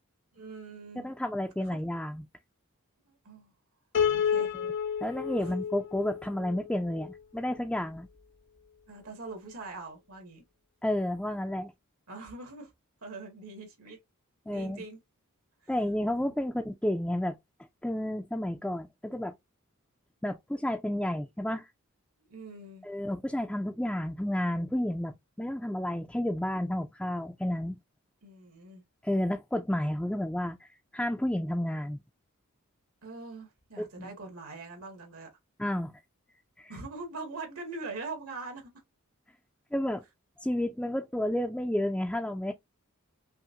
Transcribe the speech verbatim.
อืก็ต้องมทำอะไรเป็นหลายอย่างโอเคแล้วนางเอกมันโกโก้แบบทำอะไรไม่เป็นเลยอ่ะไม่ได้สักอย่างอ่ะอ่าแต่สรุปผู้ชายเอาว่างี้เออว่างั้นแหละอ๋อเออดีชีวิตเออดีจริงแต่จริงๆเขาก็เป็นคนเก่งไงแบบคือสมัยก่อนก็จะแบบแบบผู้ชายเป็นใหญ่ใช่ปะอืมเออผู้ชายทำทุกอย่างทำงานผู้หญิงแบบไม่ต้องทำอะไรแค่อยู่บ้านทำกับข้าวแค่นั้นอืมเออแล้วกฎหมายเขาก็แบบว่าห้ามผู้หญิงทำงานเอออยากจะได้กฎหมายอย่างนั้นบ้างจังเลยอะ อ้าว บางวันก็เหนื่อยแล้วทำงานอะ คือแบบชีวิตมันก็ตัวเลือกไม่เยอะไงถ้าเราไม่